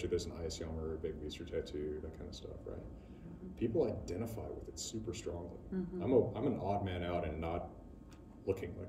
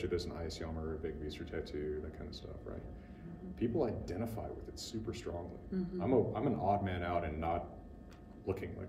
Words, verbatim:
There's an iasioma or a big Visser tattoo, that kind of stuff, right? People identify with it super strongly. Mm-hmm. I'm a I'm an odd man out and not looking like